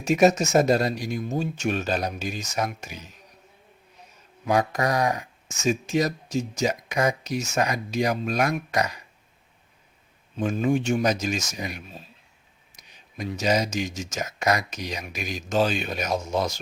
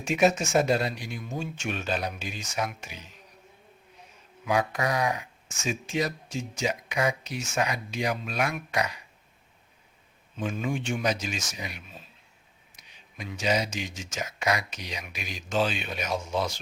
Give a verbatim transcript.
Ketika kesadaran ini muncul dalam diri santri, maka setiap jejak kaki saat dia melangkah menuju majelis ilmu menjadi jejak kaki yang diridhai oleh Allah